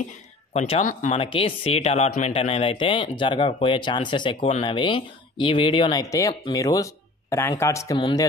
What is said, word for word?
కొంచెం మనకి seat allotment అనేది అయితే జరగకపోయే ఛాన్సెస్ ఎక్కువ ఉన్నవి. ఈ వీడియోనైతే మీరు ర్యాంక్ కార్డ్స్కి ముందే